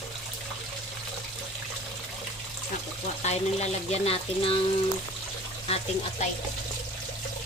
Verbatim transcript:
Nakukuha tayo ng lalagyan natin ng ating atay.